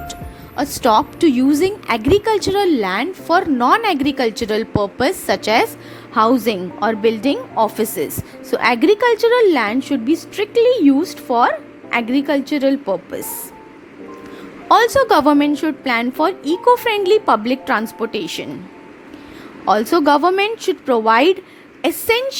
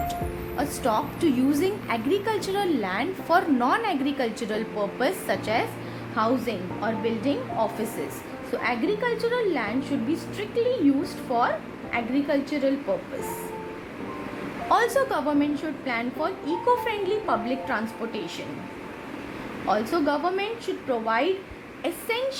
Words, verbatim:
a stop to using agricultural land for non-agricultural purpose such as housing or building offices. So agricultural land should be strictly used for agricultural purpose. Also, government should plan for eco-friendly public transportation. Also, government should provide essential